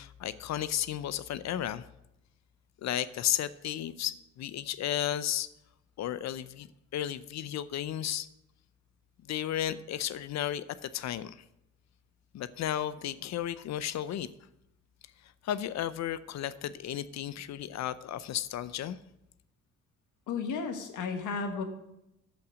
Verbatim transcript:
iconic symbols of an era, like cassette tapes, V H S, or early, vi- early video games. They weren't extraordinary at the time, but now they carry emotional weight. Have you ever collected anything purely out of nostalgia? Oh, yes, I have